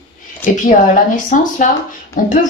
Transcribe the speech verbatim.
Et puis euh, la naissance là, on peut